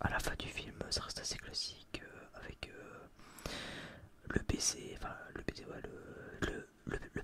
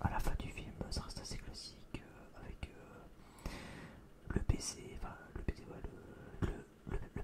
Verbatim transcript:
à la fin du film, ça reste assez classique euh, avec euh, le baiser, enfin le baiser, ouais, le, le, le, le